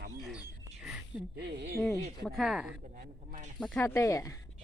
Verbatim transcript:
นี่มะข่ามะข่าเต้